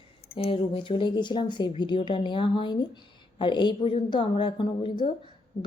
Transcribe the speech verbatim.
রুমে চলে গেছিলাম, সেই ভিডিওটা নেওয়া হয়নি। আর এই পর্যন্ত আমরা এখনও পর্যন্ত